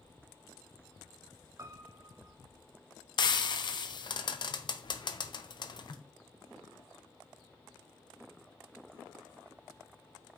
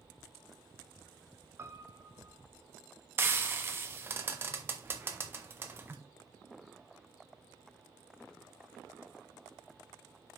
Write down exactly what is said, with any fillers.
(no speech)